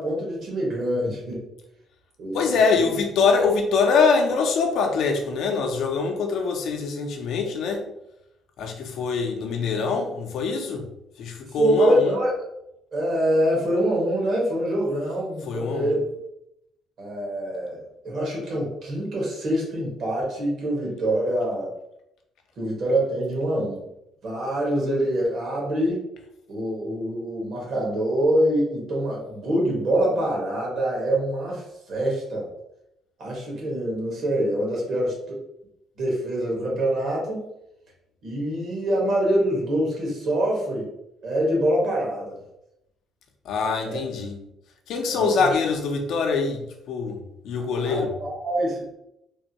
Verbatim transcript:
Ponto de time grande. Pois é, e o Vitória, o Vitória engrossou para o Atlético, né? Nós jogamos contra vocês recentemente, né? Acho que foi no Mineirão, não foi isso? Ficou um a um. É, foi um a um, né? Foi um jogão. Foi um a um. É, eu acho que é o quinto ou sexto empate que o Vitória, que o Vitória tem de um a um. Vários, ele abre o, o marcador e, e toma gol de bola parada, é uma festa. Acho que, não sei, é uma das piores defesas do campeonato. E a maioria dos gols que sofre é de bola parada. Ah, entendi. Quem que são os zagueiros do Vitória aí, tipo, e o goleiro? Rapaz,